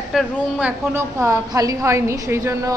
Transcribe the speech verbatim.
একটা রুম এখনো খালি হয়নি, সেই জন্য